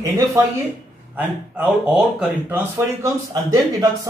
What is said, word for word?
N F I A and all, all current transfer incomes, and then deduction